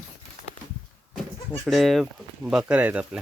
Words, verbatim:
इकडे बकऱ्या आहेत आपल्या.